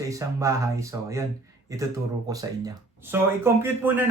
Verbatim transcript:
sa isang bahay. So, yun, ituturo ko sa inyo. So, i-compute muna